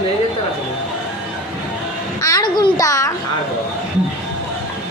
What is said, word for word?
ఆడుకుంటా